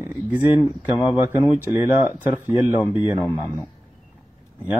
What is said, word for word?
ጊዜን ከማባከን ውጭ ሌላ ትርፍ የለውም ብዬ ነው ማምነው ያ